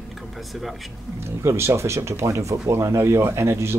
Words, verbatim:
in competitive action. You've got to be selfish up to a point in football. I know your energies